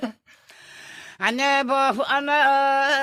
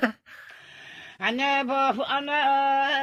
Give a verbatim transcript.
Anne bu ana